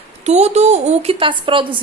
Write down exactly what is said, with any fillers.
tudo o que está se produzindo